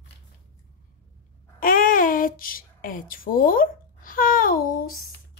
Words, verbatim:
H. H for house.